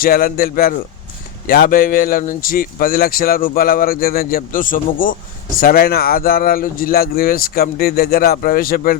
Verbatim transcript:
చేయాలని తెలిపారు. యాభై వేల నుంచి పది లక్షల రూపాయల వరకు జరిగిన జప్తు సొమ్ముకు సరైన ఆధారాలు జిల్లా గ్రీవెన్స్ కమిటీ దగ్గర ప్రవేశపెడతారు.